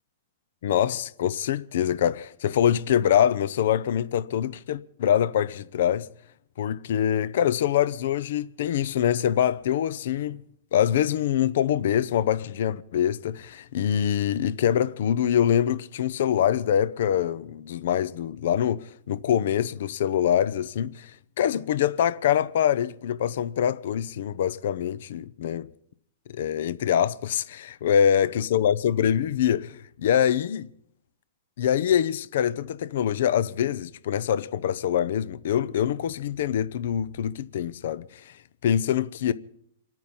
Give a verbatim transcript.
Nossa, com certeza, cara. Você falou de quebrado, meu celular também tá todo quebrado a parte de trás, porque, cara, os celulares hoje tem isso, né? Você bateu assim, às vezes um, um tombo besta, uma batidinha besta e, e quebra tudo. E eu lembro que tinha uns celulares da época dos mais do, lá no, no começo dos celulares, assim, cara, você podia tacar na parede, podia passar um trator em cima, basicamente, né? É, entre aspas, é, que o celular sobrevivia. E aí, e aí é isso, cara, é tanta tecnologia, às vezes, tipo, nessa hora de comprar celular mesmo, eu, eu não consigo entender tudo, tudo que tem, sabe? Pensando que